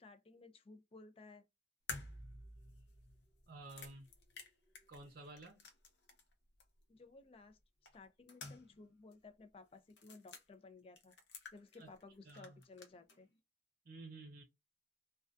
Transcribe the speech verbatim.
Starting में झूठ बोलता है? um, कौन सा वाला? जो वो लास्ट स्टार्टिंग में सब झूठ बोलता है अपने पापा से कि वो डॉक्टर बन गया था, जब उसके पापा गुस्सा अच्छा होके चले जाते हैं। हम्म हम्म हम्म